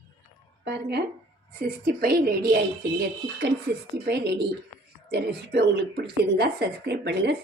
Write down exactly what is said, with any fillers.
பாருங்கள், sixty five ready ஆகிடுச்சிங்க. Chicken sixty five ready. இந்த recipe உங்களுக்கு பிடிச்சிருந்தா சப்ஸ்கிரைப் பண்ணுங்கள்.